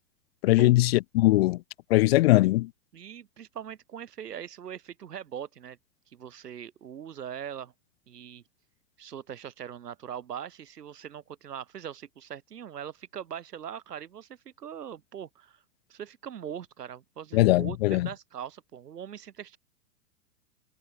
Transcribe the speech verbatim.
Prejudicia, o, o prejuízo é grande, viu? E principalmente com efeito, esse é o efeito rebote, né? Que você usa ela e sua testosterona natural baixa, e se você não continuar, fizer o ciclo certinho, ela fica baixa lá, cara, e você fica, pô, você fica morto, cara. Você Verdade, morto dentro verdade. das calças, pô. Um homem sem testosterona